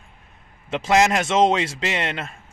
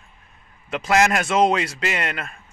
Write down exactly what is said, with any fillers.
The plan has always been